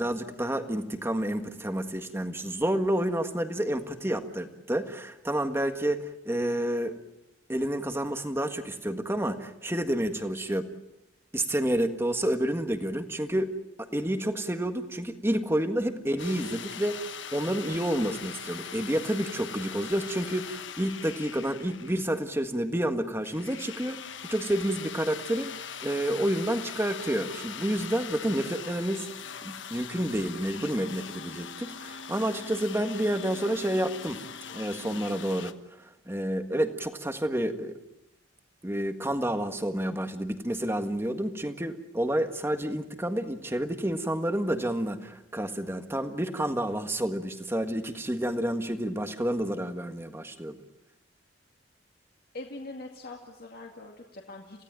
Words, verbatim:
birazcık daha intikam ve empati teması işlenmiş. Zorla oyun aslında bize empati yaptırdı. Tamam belki eee elinin kazanmasını daha çok istiyorduk ama şey de demeye çalışıyor. İstemeyerek de olsa öbürünü de görün. Çünkü Ellie'yi çok seviyorduk. Çünkü ilk oyunda hep Ellie'yi izledik ve onların iyi olmasını istiyorduk. Ellie'ye tabii ki çok gıcık olacağız. Çünkü ilk dakikadan, ilk bir saat içerisinde bir anda karşımıza çıkıyor. Çok sevdiğimiz bir karakteri e, oyundan çıkartıyor. Şimdi bu yüzden zaten nefret etmemiz mümkün değil. Mecbur nefret edecektik. Ama açıkçası ben bir yerden sonra şey yaptım e, sonlara doğru. E, evet çok saçma bir e, kan davası olmaya başladı. Bitmesi lazım diyordum. Çünkü olay sadece intikam değil, çevredeki insanların da canına kasteden tam bir kan davası oluyordu işte. Sadece iki kişi ilgilendiren bir şey değil. Başkalarına da zarar vermeye başlıyordu. Abby'nin etrafı zarar gördükçe ben hiç